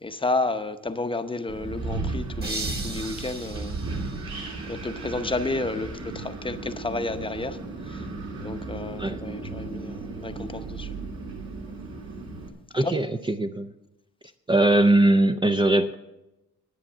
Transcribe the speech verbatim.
Et ça, euh, t'as beau regarder le, le Grand Prix tous les, tous les week-ends, euh, on te présente jamais euh, le, le tra- quel, quel travail il y a derrière. Donc, euh, Ouais. ouais, j'aurais mis euh, une récompense dessus. Ok, Toi? ok, ok. Cool. Euh, j'aurais